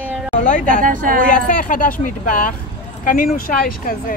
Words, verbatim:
לא יודעת, הוא יעשה חדש מטבח, קנינו שיש כזה.